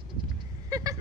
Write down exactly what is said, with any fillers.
(no speech)